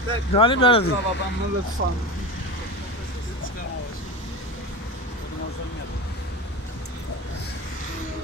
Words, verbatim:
Galip verdi.